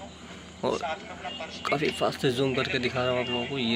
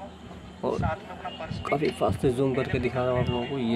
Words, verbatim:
और काफ़ी फास्ट से जूम करके दिखा रहा हूँ आप लोगों को। ये